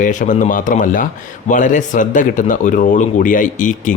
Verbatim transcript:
വേഷമെന്ന് മാത്രമല്ല വളരെ ശ്രദ്ധ കിട്ടുന്ന ഒരു റോളും കൂടിയായി ഈ കിങ്